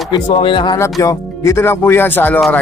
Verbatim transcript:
Kung po ang hinahanap nyo, dito lang po yan sa Aloha